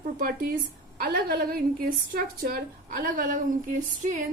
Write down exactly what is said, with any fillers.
properties, अलग अलग इनके स्ट्रक्चर, अलग अलग उनके स्ट्रेंथ